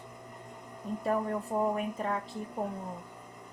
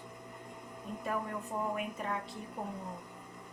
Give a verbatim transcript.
Então eu vou entrar aqui como